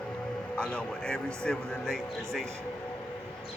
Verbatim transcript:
I know with every civilization,